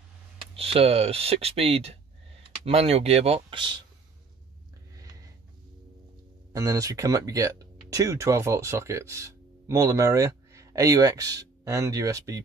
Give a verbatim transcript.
So, six-speed manual gearbox. And then as we come up, you get two twelve volt sockets. More the merrier. A U X and U S B